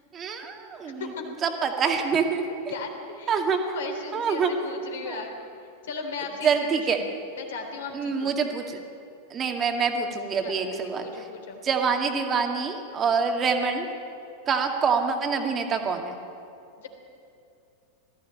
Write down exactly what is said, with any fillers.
उम, सब पता है। यार क्वेश्चन ही ऐसे पूछ रही हो यार। चलो मैं आपसे एक चल ठीक है। पूछती हूँ, मैं चाहती हूँ आप उम, जीतो। मुझे पूछ नहीं मैं मैं पूछूँगी अभी चलो एक सवाल। पूछो, पूछो। जवानी दीवानी और रेमंड का कॉमन अभिनेता कौन है? ज